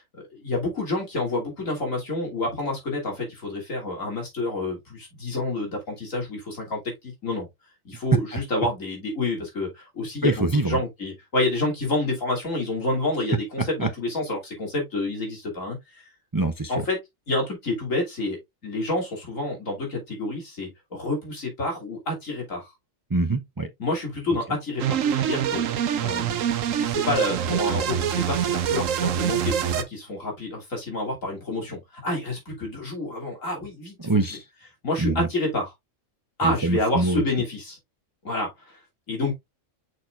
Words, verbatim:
Heu, il y a beaucoup de gens qui envoient beaucoup d'informations ou apprendre à se connaître, en fait, il faudrait faire, heu, un master, heu, plus dix ans de d'apprentissage où il faut cinquante techniques. Non, non, il faut juste avoir des des oui, oui, parce qu'aussi il y Oui, a il faut beaucoup de vivre. gens qui ouais, il y a des gens qui vendent des formations, ils ont besoin de vendre et il y a des concepts dans tous les sens alors que ces concepts, heu, ils existent pas, hein. Non, c'est En sûr. fait, il y a un truc qui est tout bête, c'est les gens sont souvent dans deux catégories, c'est repoussés par ou attirés par. Mmh mh. Ouais. Moi, je suis plutôt dans OK. attiré par. C'est-à-dire que, heu, c'est pas le pour un repoussé par, c'est la peur justement de manquer. C'est pour ça qu'ils se font rapi facilement avoir par une promotion. «Ah, il reste plus que deux jours avant. Ah oui, vite, faut y aller». Oui. Moi, je suis Mmh mh. attiré par. Le «Ah, je fameux vais avoir FOMO ce et tout. bénéfice». Voilà et donc